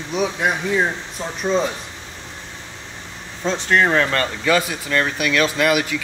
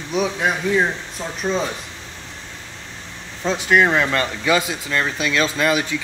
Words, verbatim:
Look down here, it's our truss. Front steering rail mount, the gussets and everything else. Now that you